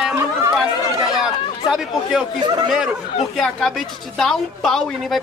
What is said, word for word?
É muito fácil de ganhar. Sabe por que eu quis primeiro? Porque acabei de te dar um pau e nem vai